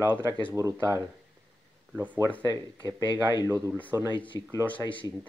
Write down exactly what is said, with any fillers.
La otra que es brutal, lo fuerte que pega y lo dulzona y chiclosa y sin